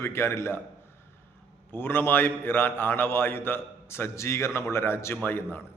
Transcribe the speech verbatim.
വയ്ക്കാനില്ല. പൂർണ്ണമായും ഇറാൻ ആണവായുധ സജ്ജീകരണമുള്ള രാജ്യമായി എന്നാണ്.